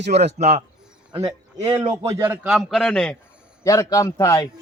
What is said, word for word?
વર્ષના, અને એ લોકો જ્યારે કામ કરે ને ત્યારે કામ થાય.